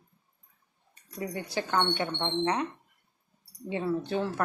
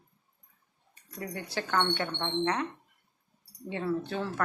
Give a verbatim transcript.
இப்படி வச்சு காமிக்கிறேன் பாருங்க. இருங்க ஜூம் பண்ண